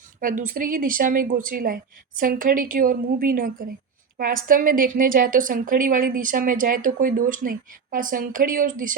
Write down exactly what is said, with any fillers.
वह दूसरे की दिशा में गोचरी लाए, संखड़ी की ओर मुंह भी न करे। वास्तव में देखने जाए तो संखड़ी वाली दिशा में जाए तो कोई दोष नहीं, वह संखड़ी और दिशा